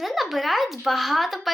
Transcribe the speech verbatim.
Вони набирають багато